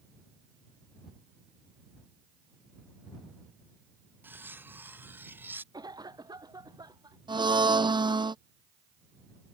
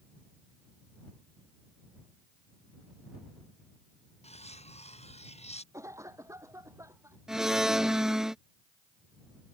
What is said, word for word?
(no speech)